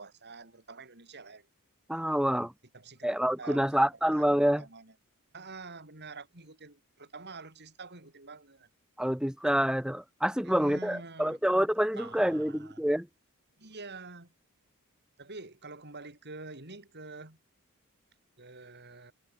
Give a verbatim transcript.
Kawasan terutama Indonesia lah ya. Tahu, Bang. Sikap-sikap Kayak laut kita, Cina Selatan, Bang, ya. keagamaan-keagamaannya. Heeh, benar aku ngikutin, terutama alutsista aku ngikutin banget. Alutsista itu. Asik, Bang, kita kalau Hmm, cowok tuh pasti suka yang kayak nah, gitu ya. iya. Tapi kalau kembali ke ini ke ke